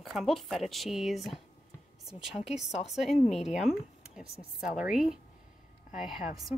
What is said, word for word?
crumbled feta cheese, some chunky salsa in medium. I have some celery. I have some